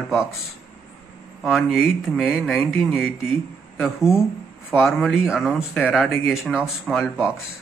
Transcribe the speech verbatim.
Pox. On eighth May nineteen eighty, the W H O formally announced the eradication of smallpox.